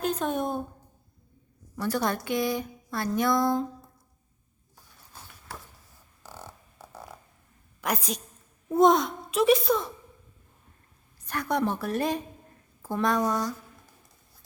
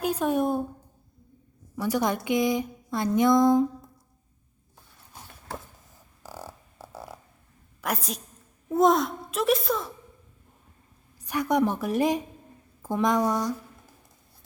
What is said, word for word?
밖에서요. 먼저 갈게. 안녕. 빠식. 우와, 쪼갰어. 사과 먹을래? 고마워.